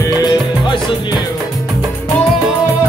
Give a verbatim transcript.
I salute you.